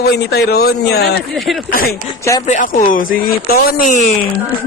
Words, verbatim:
Boy ni Tyrone niya. Ay, syempre ako, si Tony.